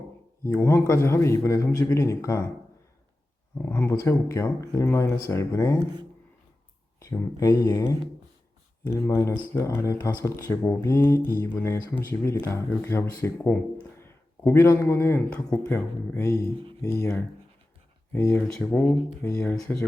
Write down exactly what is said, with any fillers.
이 오항까지 합이 이분의 삼십일이니까 어, 한번 세워볼게요. 일 마이너스 R분의 지금 A의 일 마이너스 R의 다섯 제곱이 이분의 삼십일이다. 이렇게 잡을 수 있고, 곱이라는 거는 다 곱해요. A, 에이알, 에이알 제곱, 에이알 세제곱